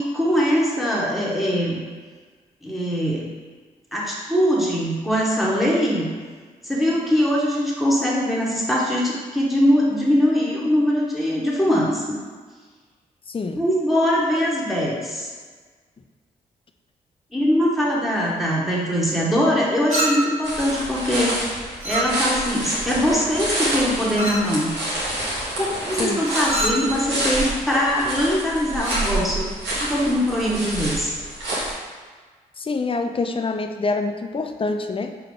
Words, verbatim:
E com essa é, é, é, atitude, com essa lei, você viu que hoje a gente consegue ver nessa estatística que diminuiu o número de, de fumantes. Sim. Vamos embora ver as bets. E numa fala da, da, da influenciadora, eu achei muito importante, porque ela fala assim, é vocês que têm o poder na mão. Como vocês estão fazendo você tem para legalizar o negócio? Como não proíbe isso? Sim, é um questionamento dela muito importante, né?